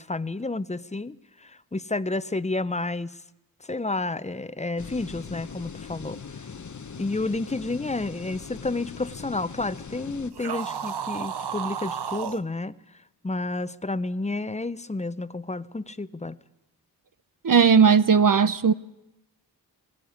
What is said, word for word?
família, vamos dizer assim. O Instagram seria mais, sei lá, é, é, vídeos, né? Como tu falou. E o LinkedIn é, é estritamente profissional. Claro que tem, tem gente que, que, que publica de tudo, né? Mas para mim é, é isso mesmo, eu concordo contigo, Bárbara. É, mas eu acho